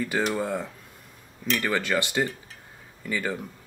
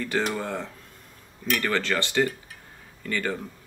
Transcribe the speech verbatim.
You need to uh, you need to adjust it. You need to